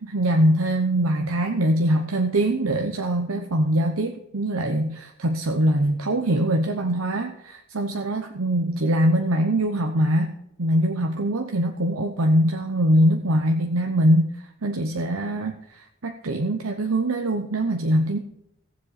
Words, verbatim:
Dành thêm vài tháng để chị học thêm tiếng để cho cái phần giao tiếp, với lại thật sự là thấu hiểu về cái văn hóa. Xong sau đó ừ, chị làm bên mảng du học mà mà du học Trung Quốc thì nó cũng open cho người nước ngoài Việt Nam mình, nên chị sẽ phát triển theo cái hướng đấy luôn nếu mà chị học tiếng